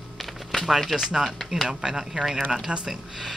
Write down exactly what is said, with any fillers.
by just not, you know, by not hearing or not testing.